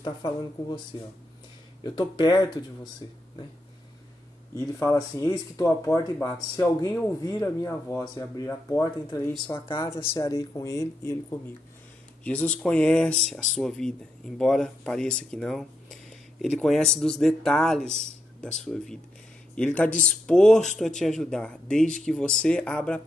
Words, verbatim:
está falando com você, ó. Eu estou perto de você, né? E ele fala assim: eis que estou à porta e bato. Se alguém ouvir a minha voz e abrir a porta, entrarei em sua casa, cearei com ele e ele comigo. Jesus conhece a sua vida, embora pareça que não. Ele conhece dos detalhes da sua vida. E ele está disposto a te ajudar, desde que você abra